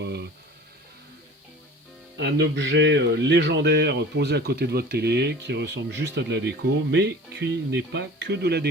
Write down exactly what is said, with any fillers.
euh, un objet euh, légendaire posé à côté de votre télé qui ressemble juste à de la déco, mais qui n'est pas que de la déco.